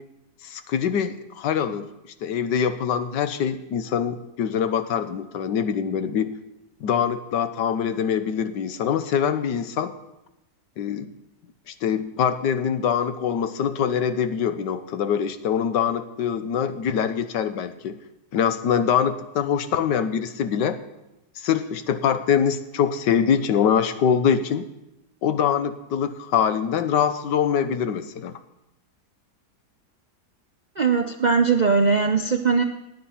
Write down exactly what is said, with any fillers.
sıkıcı bir hal alır. İşte evde yapılan her şey insanın gözüne batardı muhtemelen. Ne bileyim böyle bir dağınıklığa tahammül edemeyebilir bir insan ama seven bir insan e, işte partnerinin dağınık olmasını tolere edebiliyor bir noktada. Böyle işte onun dağınıklığına güler geçer belki. Yani aslında dağınıklıktan hoşlanmayan birisi bile sırf işte partnerini çok sevdiği için, ona aşık olduğu için o dağınıklılık halinden rahatsız olmayabilir mesela. Evet, bence de öyle. Yani sırf hani